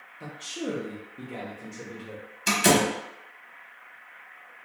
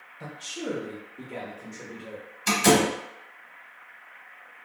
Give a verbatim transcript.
But surely, began the contributor.